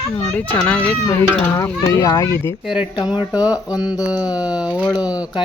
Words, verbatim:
ನೋಡಿ ಚೆನ್ನಾಗಿ fry fry ಆಗಿದೆ. ಎರಡು ಟೊಮೊಟೊ, ಒಂದು ಹೋಳು ಕಾಯಿ